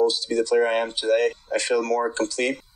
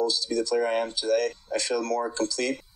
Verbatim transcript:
to be the player I am today. I feel more complete.